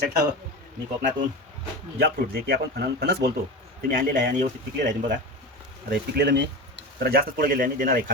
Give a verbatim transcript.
Set मी कोकणातून jack fruit जे की आपण फणस फणस बोलतो ते मी आणलेलं आहे आणि व्यवस्थित पिकलेलं आहे. तुम्ही बघा आता हे पिकलेलं मी जरा जास्त पुढे गेले आणि देणार आहे.